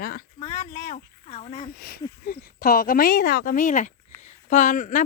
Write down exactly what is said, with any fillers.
เนาะม่านแล้วเขานั่นถอกก็ไม่ถอกก็ไม่เลยพอนับ